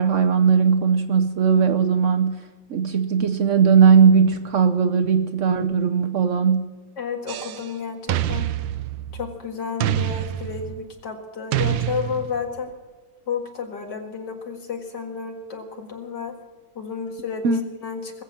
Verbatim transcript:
hayvanların konuşması ve o zaman çiftlik içine dönen güç kavgaları, iktidar durumu falan. Evet, okudum gerçekten. Çok güzel ve etkileyici bir kitaptı. George Orwell zaten bu kitabı öyle bin dokuz yüz seksen dörtte okudum ve uzun bir süre Hı. disinden çıkan